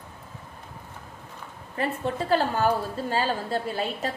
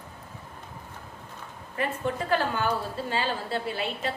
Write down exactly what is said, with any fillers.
friends பொட்டுக்கடலை மாவு வந்து மேலே வந்து அப்படியே லைட்டாக